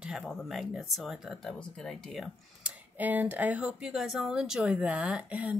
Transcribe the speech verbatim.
to have all the magnets, so I thought that was a good idea. And I hope you guys all enjoy that. And